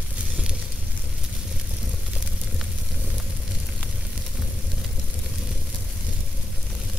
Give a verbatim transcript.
(no speech)